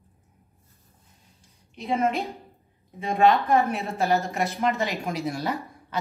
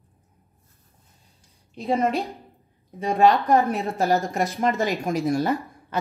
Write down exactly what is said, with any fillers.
ಈಗ ನೋಡಿ, ಇದು ರಾ ಕಾರ್ನ್ ಇರುತ್ತಲ್ಲ, ಅದು ಕ್ರಷ್ ಮಾಡ್ದಲ್ಲ ಇಟ್ಕೊಂಡಿದ್ದೀನಲ್ಲ,